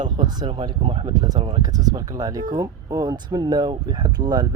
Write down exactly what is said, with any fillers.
الخوت السلام عليكم ورحمه الله وبركاته. تبارك الله عليكم ونتمنى يحفظ الله